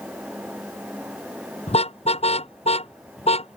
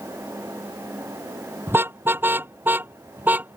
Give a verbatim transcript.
(no speech)